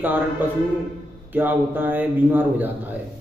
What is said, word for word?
कारण पशु क्या होता है, बीमार हो जाता है।